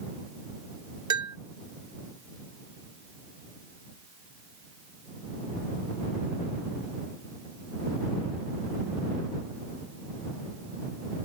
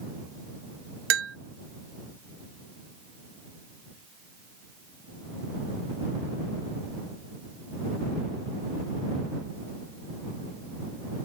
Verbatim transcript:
(no speech)